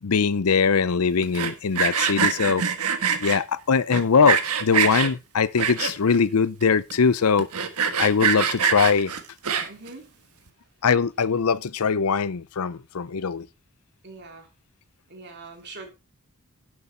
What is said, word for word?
being there and living in in that city. So yeah, uh, and well, the wine I think it's really good there too. So I would love to try. Hmm. I w- I would love to try wine from from Italy. Yeah, yeah, I'm sure.